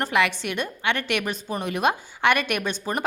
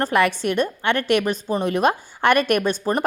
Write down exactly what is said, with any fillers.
flax seed, അര table spoon ഉലുവ, അര ടേബിൾ സ്പൂൺ